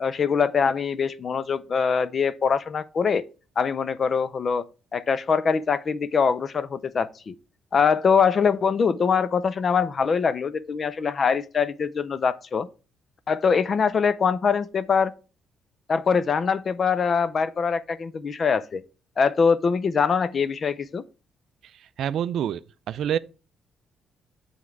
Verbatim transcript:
আ সেগুলাতে আমি বেশ মনোযোগ আ দিয়ে পড়াশোনা করে আমি মনে করো হলো একটা সরকারি চাকরির দিকে অগ্রসর হতে চাচ্ছি। আ তো আসলে বন্ধু তোমার কথা শুনে আমার ভালোই লাগলো যে তুমি আসলে হায়ার স্টাডিজ এর জন্য যাচ্ছ। আ তো এখানে আসলে কনফারেন্স পেপার তারপরে জার্নাল পেপার আ বাইর করার একটা কিন্তু বিষয় আছে। আ তো তুমি কি জানো নাকি এ বিষয়ে কিছু? হ্যাঁ বন্ধু, আসলে